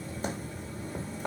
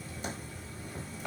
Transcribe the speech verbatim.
(no speech)